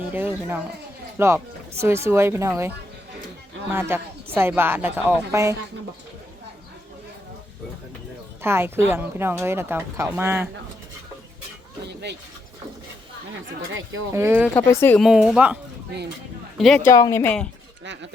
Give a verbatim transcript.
นี่เด้อพี่น้องหลอบสวยๆพี่น้องเลยมาจากใส่บาตรแล้วก็ออกไปถ่ายเครื่องพี่น้องเลยแล้วก็เขามาเออเขาไปซื้อหมูบ่เรียกจองนี่แม่